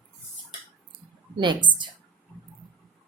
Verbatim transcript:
Next,